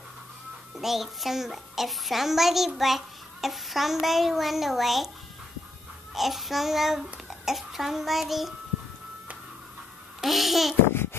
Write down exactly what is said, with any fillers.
They some if somebody but if somebody went away, if somebody if somebody